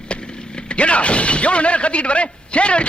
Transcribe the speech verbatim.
ஏடா எவ்வளவு நேரம் கத்திக்கிட்டு வரேன்? சேர்